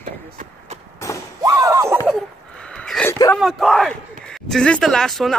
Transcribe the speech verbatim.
Get out of my car! Since this is the last one,